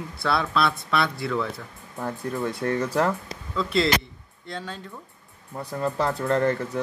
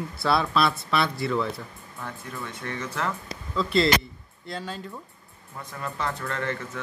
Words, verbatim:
चार पाँच पाँच जिरो भएछ पाँच जिरो भइसकेको छ ओके एन नाइन्टी फोर मसँग पाँच वटा रहेको छ